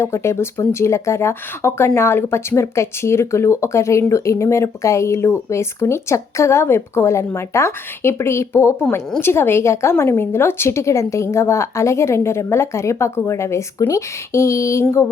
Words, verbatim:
ఒక table spoon జీలకర్ర, ఒక నాలుగు పచ్చిమిరపకాయ చీరుకులు, ఒక రెండు ఎండుమిరపకాయలు వేసుకుని చక్కగా వేపుకోవాలన్నమాట. ఇప్పుడు ఈ పోపు మంచిగా వేగాక మనం ఇందులో చిటికెడంత ఇంగువ, అలాగే రెండు రెమ్మల కరివేపాకు కూడా వేసుకుని ఈ ఇంగువ